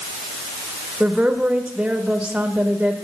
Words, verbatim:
reverberates there above San Benedetto.